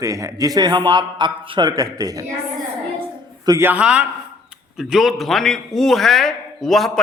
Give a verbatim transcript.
सकते हैं, जिसे हम आप अक्षर कहते हैं। तो यहाँ जो ध्वनि ऊ है वह